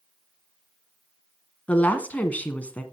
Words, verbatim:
The last time she was sick